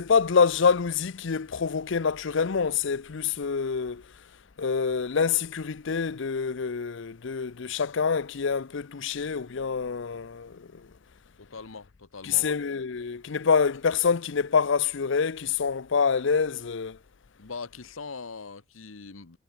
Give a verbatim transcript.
C'est pas de la jalousie qui est provoquée naturellement, c'est plus euh, euh, l'insécurité de, de, de chacun qui est un peu touché ou bien euh, Totalement, qui totalement, ouais. s'est- qui n'est pas une personne qui n'est pas rassurée, qui ne sent pas à l'aise. euh. Bah, qui sent, qui,